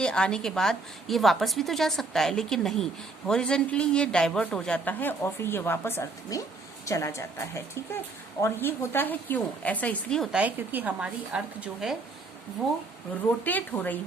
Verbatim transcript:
आने के बाद ये वापस भी तो जा सकता है, लेकिन नहीं, हॉरिजॉन्टली ये डाइवर्ट हो जाता है और फिर ये वापस अर्थ में चला जाता है। ठीक है, और ये होता है क्यों? ऐसा इसलिए होता है क्योंकि हमारी अर्थ जो है वो रोटेट हो रही